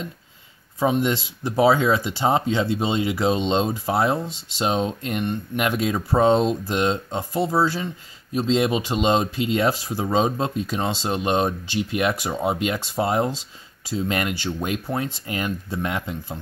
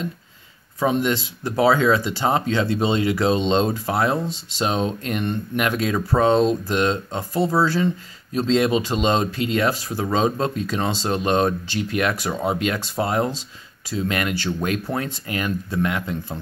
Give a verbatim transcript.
From this, the bar here at the top, you have the ability to go load files. So in Navigator Pro, the a full version, you'll be able to load P D Fs for the road book. You can also load G P X or R B X files to manage your waypoints and the mapping function.